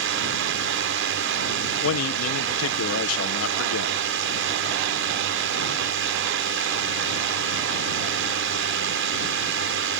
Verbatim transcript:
One evening in particular I shall not forget.